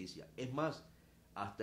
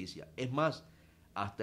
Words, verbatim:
Es más, hasta